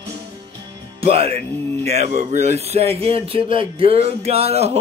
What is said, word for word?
But it never really sank into that girl got a hold.